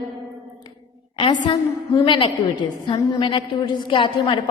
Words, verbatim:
and some human activities. Some human activities क्या आती है हमारे